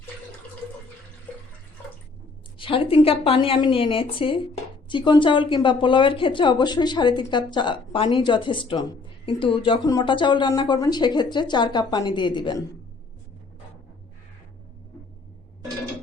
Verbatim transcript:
সাড়ে তিন কাপ পানি আমি নিয়ে নিয়েছি। চিকন চাউল কিংবা পোলাওয়ের ক্ষেত্রে অবশ্যই সাড়ে তিন কাপ পানি যথেষ্ট, কিন্তু যখন মোটা চাউল রান্না করবেন সেক্ষেত্রে চার কাপ পানি দিয়ে দিবেন।